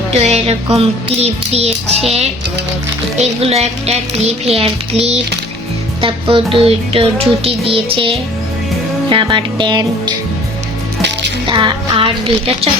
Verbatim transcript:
তো এরকম ক্লিপ দিয়েছে, এগুলো একটা ক্লিপ, হেয়ার ক্লিপ, তারপর দুইটো ঝুটি দিয়েছে, রাবার ব্যান্ড, তা আর দুইটা চক